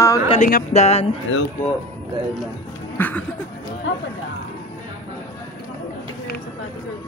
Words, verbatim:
Kalingap Dan. Hello po. Dahil lang.